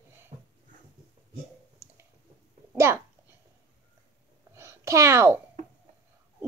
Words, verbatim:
Duck. Cow.